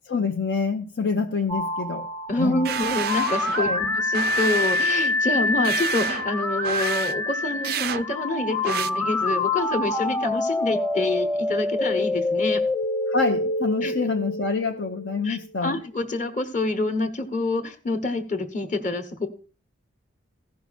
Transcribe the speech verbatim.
そうですね、それだといいんですけど、ああ、はい。なんかすごいはい。楽しそう。じゃあ、まあ、ちょっと、あの、お子さんのその歌わないでっていうのをめげず、お母さんも一緒に楽しんでいっていただけたらいいですね。はい、楽しい話ありがとうございました。はい、こちらこそいろんな曲のタイトル聞いてたらすご